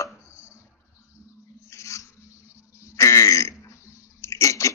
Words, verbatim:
que